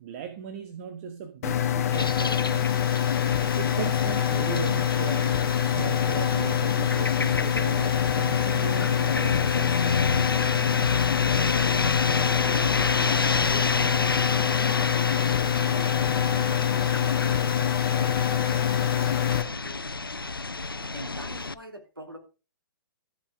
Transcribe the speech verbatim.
Black money is not just a big crime, it comes from everyone from small businesses to large corporations. I think that is why the problem